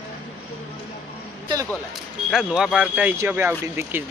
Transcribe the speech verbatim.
चल कोला नुआ पार्कटा आउट